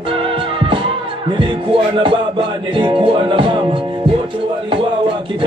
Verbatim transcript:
Nilikuwa na baba, nilikuwa na mama, wote waliuawa.